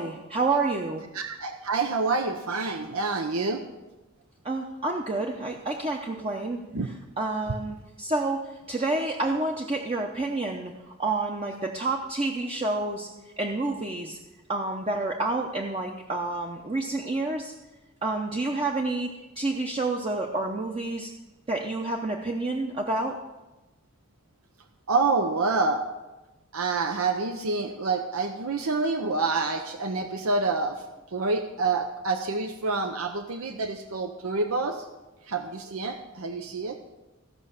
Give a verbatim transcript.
How are you? Hi, how are you? Fine. Yeah, you? Uh, I'm good. I, I can't complain. Um, so today I want to get your opinion on like the top T V shows and movies um, that are out in like um, recent years. Um, do you have any T V shows or, or movies that you have an opinion about? Oh, well, uh, have you seen, like, I recently watched an episode of Pluri, uh, a series from Apple T V that is called Pluribus. Have you seen it? Have you seen it?